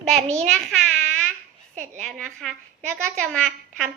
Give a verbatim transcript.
แบบนี้นะคะเสร็จแล้วนะคะแล้วก็จะมาทำ